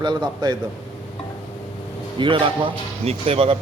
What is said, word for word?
आपल्याला दाबता येतं. इकडे दाखवा, निघतंय बघा.